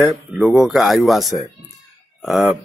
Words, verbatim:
लोगों का आयुवास है।